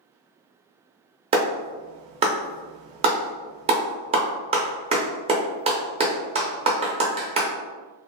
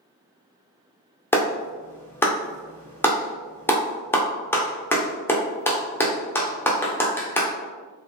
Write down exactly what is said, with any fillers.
(no speech)